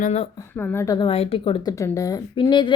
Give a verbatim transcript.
നന്നായിട്ടൊന്ന് വഴറ്റി കൊടുത്തിട്ടുണ്ട്. പിന്നെ ഇതിൽ